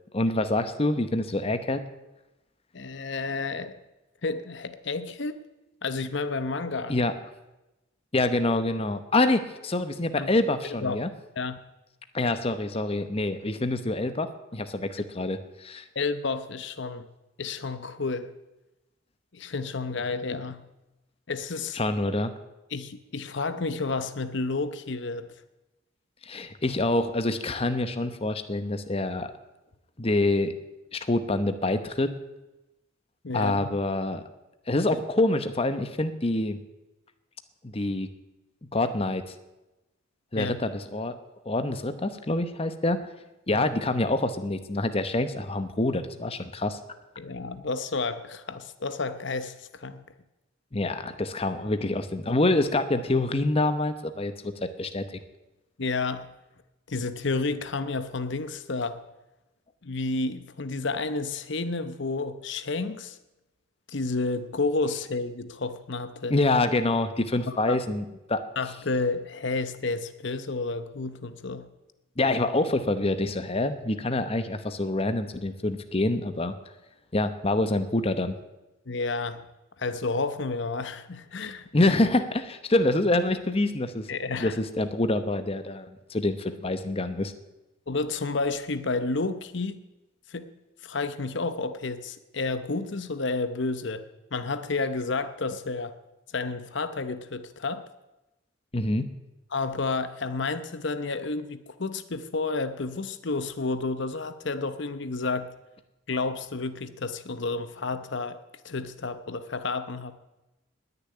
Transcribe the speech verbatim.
Und was sagst du? Wie findest du Egghead? Äh, Egghead? Also ich meine beim Manga. Ja, ja, genau, genau. Ah, nee, sorry, wir sind ja bei Elbaf schon, Genau. ja? Ja. Ja, sorry, sorry. Nee, wie findest du Elbaf? Ich hab's verwechselt gerade. Elbaf ist schon, ist schon cool. Ich finde schon geil, ja. Es ist, Schon, oder? ich, ich frage mich, was mit Loki wird. Ich auch. Also ich kann mir schon vorstellen, dass er die Strohbande beitritt. Ja. Aber es ist auch komisch. Vor allem, ich finde die, die God Knights, der Ja. Ritter des Or Orden des Ritters, glaube ich, heißt der. Ja, die kamen ja auch aus dem Nichts. Und dann hat der Shanks einfach einen Bruder. Das war schon krass. Ja, das war krass. Das war geisteskrank. Ja, das kam wirklich aus dem. Obwohl, es gab ja Theorien damals, aber jetzt wird es halt bestätigt. Ja, diese Theorie kam ja von Dings da, wie von dieser eine Szene, wo Shanks diese Gorosei getroffen hatte. Ja, genau, die fünf Weisen. Da, Dachte, hä, ist der jetzt böse oder gut und so. ja, ich war auch voll verwirrt. Ich so, hä? Wie kann er eigentlich einfach so random zu den fünf gehen? Aber ja, war wohl sein Bruder dann. Ja, also hoffen wir mal. Stimmt, das ist also nicht bewiesen, dass es, dass Ja. es der Bruder war, der da zu den fünf Weisen gegangen ist. Oder zum Beispiel bei Loki frage ich mich auch, ob jetzt er gut ist oder er böse. Man hatte ja gesagt, dass er seinen Vater getötet hat, Mhm. aber er meinte dann ja irgendwie kurz bevor er bewusstlos wurde oder so, hat er doch irgendwie gesagt, glaubst du wirklich, dass ich unseren Vater getötet habe oder verraten habe?